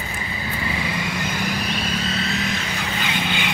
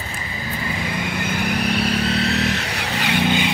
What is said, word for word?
(no speech)